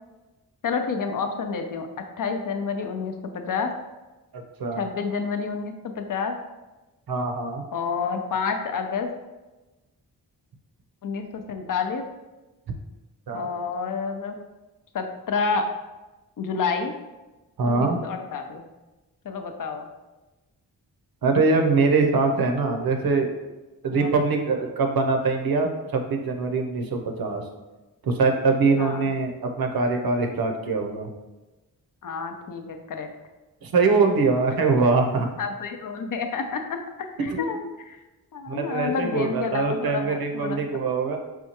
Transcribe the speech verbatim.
चलो ठीक है, मैं ऑप्शन देती हूँ। अट्ठाईस जनवरी उन्नीस सौ पचास, अच्छा। छब्बीस जनवरी उन्नीस सौ पचास, हाँ हाँ। और पाँच अगस्त उन्नीस सौ सैतालीस, अच्छा। और सत्रह जुलाई उन्नीस हाँ। सौ अड़तालीस चलो बताओ। अरे यार मेरे हिसाब से है ना, जैसे हाँ। रिपब्लिक कब बना था इंडिया, छब्बीस जनवरी उन्नीस सौ पचास, तो शायद तभी इन्होंने हाँ। अपना कार्यकाल स्टार्ट किया होगा। हाँ ठीक है, करेक्ट। सही बोल दिया, अरे वाह। हाँ सही बोल दिया। मैं तो हाँ, ऐसे बस ही बोल गेस रहा किया था था उस थोड़ा टाइम सा, में थोड़ा रिपब्लिक सा। हुआ होगा।